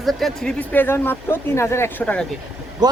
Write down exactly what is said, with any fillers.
হাজার টাকা three piece পেয়ে যাবেন মাত্র তিন হাজার একশো টাকা দিয়ে।